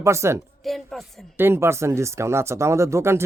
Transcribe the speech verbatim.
Percent ten percent discount. আচ্ছা, তো আমাদের দোকান